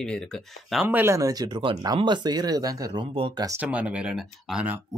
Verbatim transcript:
இருக்கு. நம்ம எல்லாம் நினைச்சிட்டு இருக்கோம் நம்ம செய்யறது தாங்க ரொம்ப கஷ்டமான வேலைன்னு. ஆனா